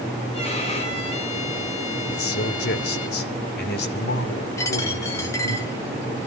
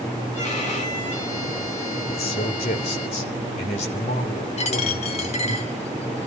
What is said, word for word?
It so exists and is the normal according to them.